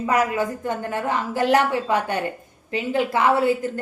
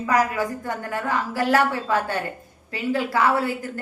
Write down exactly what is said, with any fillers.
வேட்பாளர்கள் வசித்து வந்தனரோ அங்கெல்லாம் போய் பார்த்தாரு. பெண்கள் காவல் வைத்திருந்த